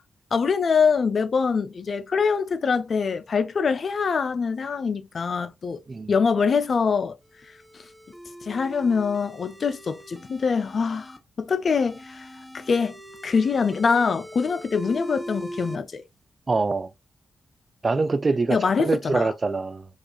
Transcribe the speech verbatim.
아 우리는 매번 이제 클라이언트들한테 발표를 해야 하는 상황이니까 또 음. 영업을 해서 이제 하려면 어쩔 수 없지. 근데 아 어떻게 그게 글이라는 게 나 고등학교 때 문예부였던 거 기억나지? 어, 나는 그때 네가 내가 작가 될 줄 말해줬잖아. 알았잖아.